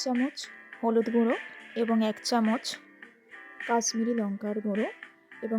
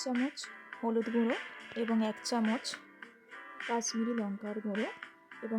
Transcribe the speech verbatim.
চামচ হলুদ গুঁড়ো এবং এক চামচ কাশ্মীরি লঙ্কার গুঁড়ো এবং